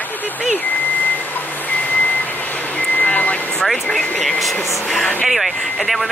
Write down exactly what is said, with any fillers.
Beep, beep. I don't like this. Birds make me anxious. Anyway, and then we